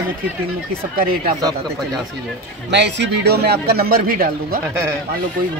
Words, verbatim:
मुखी तीन मुखी सबका रेट आप बताते चलिए। मैं इसी वीडियो में आपका नंबर भी डाल दूंगा, मान लो कोई